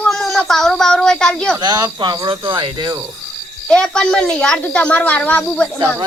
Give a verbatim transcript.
મોમાં પાવરો બાવરો હોય ચાલજો. અરે પાવડો તો આઈ રહ્યો. એ પણ મને યાર તું તમાર વારવા આબુ બધે.